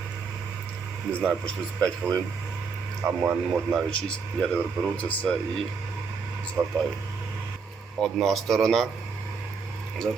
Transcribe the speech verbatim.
Не знаю, пройшло п'ять хвилин, а може навіть шість. Я тепер беру це все і звертаю. Одна сторона